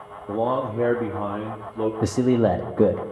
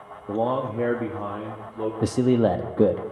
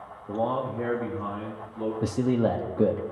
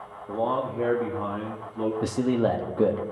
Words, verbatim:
The long hair behind. Vasily led. Good.